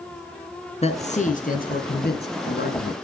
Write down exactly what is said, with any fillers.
That seized the entire convincing American.